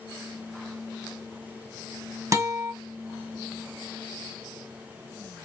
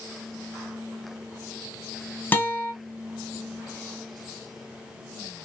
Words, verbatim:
(no speech)